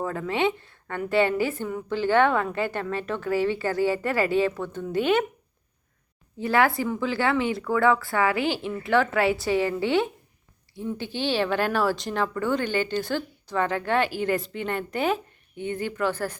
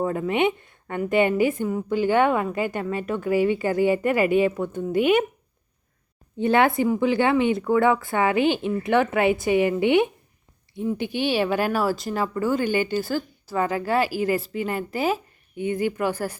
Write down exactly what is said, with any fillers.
చేసుకోవడమే. అంతే అండి, సింపుల్గా వంకాయ టమాటో గ్రేవీ కర్రీ అయితే రెడీ అయిపోతుంది. ఇలా సింపుల్గా మీరు కూడా ఒకసారి ఇంట్లో ట్రై చేయండి. ఇంటికి ఎవరైనా వచ్చినప్పుడు రిలేటివ్స్ త్వరగా ఈ రెసిపీని అయితే ఈజీ ప్రాసెస్లో